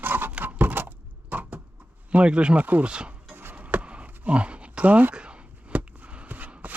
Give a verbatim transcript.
No i ktoś ma kurs. O, tak.